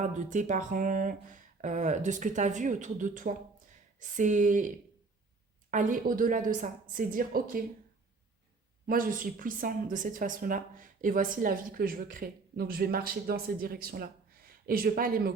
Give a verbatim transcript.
de tes parents, euh, de ce que tu as vu autour de toi. C'est aller au-delà de ça. C'est dire, ok, moi je suis puissant de cette façon-là et voici la vie que je veux créer. Donc je vais marcher dans cette direction-là. Et je ne vais pas aller me